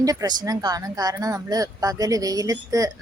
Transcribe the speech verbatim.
ൻ്റെ പ്രശ്നം കാണും. കാരണം നമ്മൾ പകൽ വെയിലത്ത്